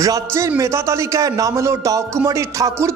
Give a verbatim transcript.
রাজ্যের মেধা তালিকায় নাম এলো ডাকুমারি ঠাকুর